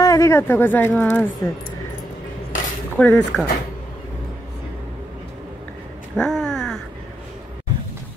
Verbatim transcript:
ありがとうございます。これですか。わあ。